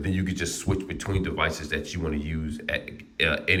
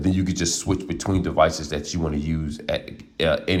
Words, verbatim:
Then you can just switch between devices that you want to use at uh, any